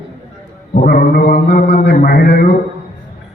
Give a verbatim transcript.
ఒక రెండు వందల మంది మహిళలు